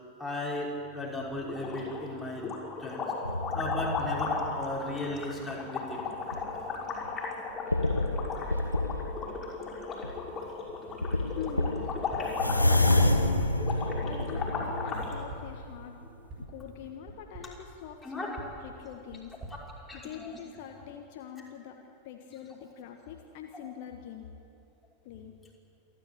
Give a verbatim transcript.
I uh, double a bit in my trends, uh, but never uh, really stuck with it. I am not a hardcore gamer, but I have a soft spot for retro games. There is a certain charm to the pixelated graphics and simpler gameplay.